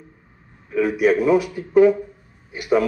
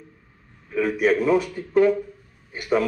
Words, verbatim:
el diagnóstico está